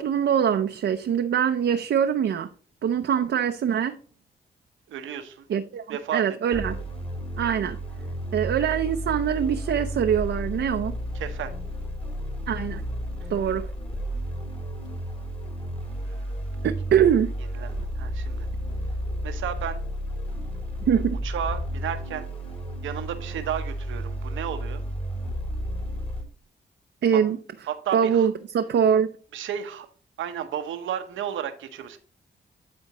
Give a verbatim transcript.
Durumda olan bir şey. Şimdi ben yaşıyorum ya. Bunun tam tersi ne? Ölüyorsun. Yaşayan. Vefat Evet, ettin. ölen. Aynen. Ee, ölen insanları bir şeye sarıyorlar. Ne o? Kefen. Aynen. Doğru. Yenilenme. Ha, şimdi. Mesela ben uçağa binerken yanımda bir şey daha götürüyorum. Bu ne oluyor? Hat- Ee, Hatta bir Bavul, pasaport. bir şey aynen bavullar ne olarak geçiyor mesela?